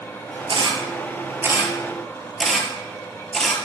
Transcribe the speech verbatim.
(no speech)